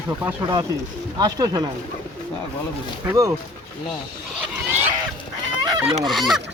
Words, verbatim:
পাঁচশো টাকা পিস আটশোশো না ভালো না আমার